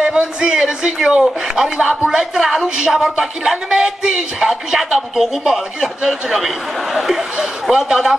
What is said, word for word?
Pensiero, signor, arriva la bolletta della luce, ci porta a chi la metti, ecco, ci ha dato un comune, chi non ci capisce. Guardate,